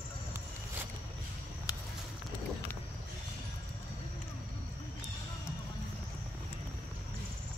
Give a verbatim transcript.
(no speech)